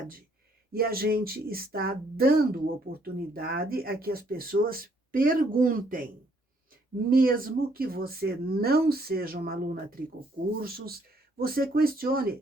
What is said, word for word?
E a gente está dando oportunidade a que as pessoas perguntem. Mesmo que você não seja uma aluna Tricocursos, você questione.